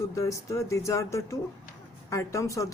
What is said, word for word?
So this the these are the two atoms or